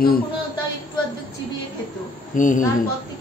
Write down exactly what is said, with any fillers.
সম্পূর্ণ তার একটু অর্ধেক চিবিয়ে খেত। তারপর